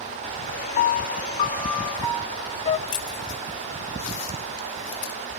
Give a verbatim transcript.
(no speech)